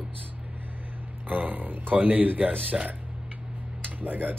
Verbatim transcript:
Um, Cornelius got shot. Like I